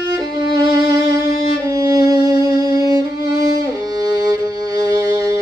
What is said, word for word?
(no speech)